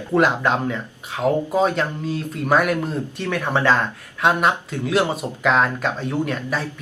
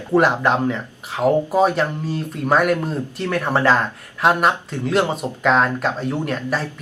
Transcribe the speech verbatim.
กุหลาบดำเนี่ยเขาก็ยังมีฝีไม้ลายมือที่ไม่ธรรมดาถ้านับถึงเรื่องประสบการณ์กับอายุเนี่ยได้